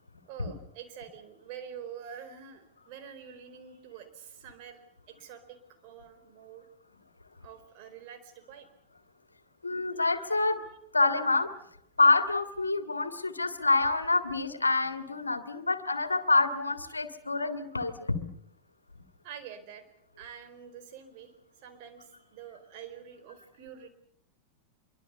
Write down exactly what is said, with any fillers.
Oh, exciting. Where you uh, where are you leaning towards? Somewhere exotic or more of a relaxed vibe? Hmm, that's a dilemma. Part of me wants to just lie on a beach and do nothing, but another part wants to explore a new culture. I get that. I'm the same way. Sometimes the allure of pure